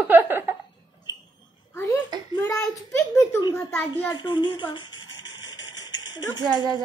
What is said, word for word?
अरे मेरा एचपी भी तुम बता दिया टोमी का। जा जा जा।